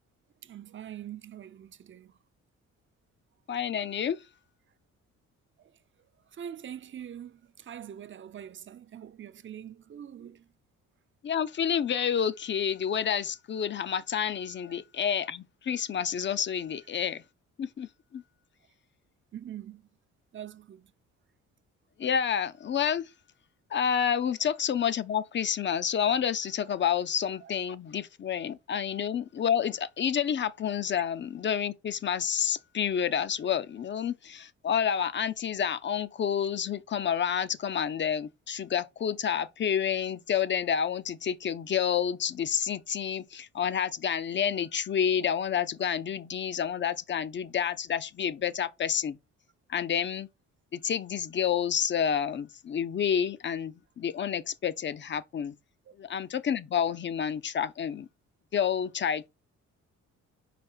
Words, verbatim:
I'm fine. How are you today? Fine, and you? Fine, thank you. How is the weather over your side? I hope you're feeling good. Yeah, I'm feeling very okay. The weather is good. Hamatan is in the air, and Christmas is also in the air. That's good. Yeah, well, uh, we've talked so much about Christmas, so I want us to talk about something different. And you know, well, it usually happens um during Christmas period as well. You know, all our aunties and uncles who come around to come and uh, sugarcoat our parents, tell them that I want to take your girl to the city. I want her to go and learn a trade. I want her to go and do this. I want her to go and do that. So that should be a better person. And then they take these girls um away and the unexpected happen. I'm talking about human tra- um, girl child